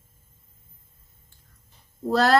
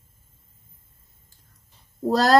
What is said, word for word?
Wow.